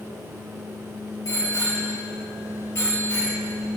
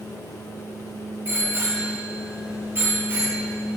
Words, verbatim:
(no speech)